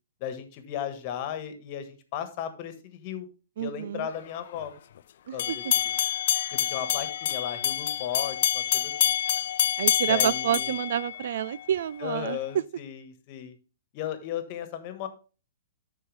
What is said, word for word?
Da gente viajar e e a gente passar por esse rio, e eu Uhum. lembrar da minha avó, falando desse rio. Tipo, tinha uma plaquinha lá, Rio dos Mortos, uma coisa assim. Aí E tirava foto e aí mandava pra ela: "Aqui ó vó". Aham, sim, sim. E eu e eu tenho essa memó